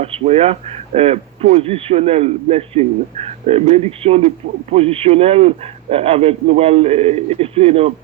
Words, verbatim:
soya, euh, positionnel blessing, euh, bénédiction de positionnel euh, avec nous allons essayer